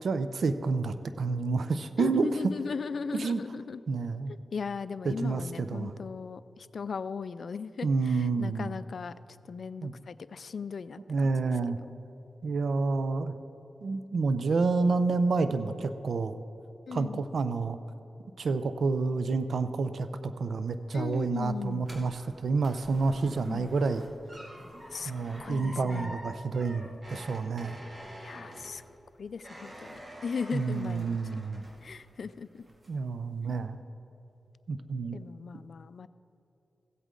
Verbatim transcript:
じゃあいつ行くんだって感じもあるしねいやー、でもえ、でき今はね、ますけ本ど。当人が多いので うなかなん。かちょっとめんどくさいというかしんどいなって感じですけど。ええ、いやー、もう十何年前でも結構観光、うん。あの、中国人観光客とかがめっちうゃ多いなと思ってん。ましたけど、今はその日じゃないぐらい、すっごいでねインバウンドすね。がひどいんでしょうね。いやー、すっごいです、本当に。う毎日。ん。いやーね、本当に。でもまあまあ、ま